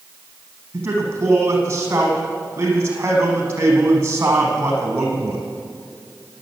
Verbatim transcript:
He took a pull at the stout, laid his head on the table, and sobbed like a locomotive.